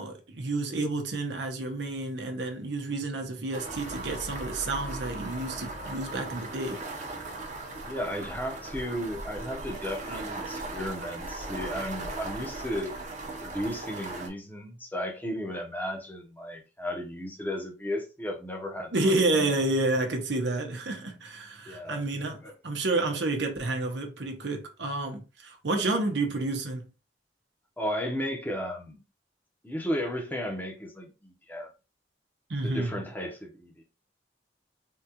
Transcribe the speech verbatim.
use Ableton as your main and then use Reason as a V S T to get some of the sounds that you used to use back in the day? Yeah, I'd have to, I'd have to definitely experiment. See, I'm, I'm used to producing in Reason, so I can't even imagine like how to use it as a V S T. I've never had to like Yeah, use it. yeah, I could see that. I Yeah, mean, I- I'm sure I'm sure you get the hang of it pretty quick. Um, what genre do you produce in? Oh, I make um usually everything I make is like E D M, the Mm-hmm. different types of E D M.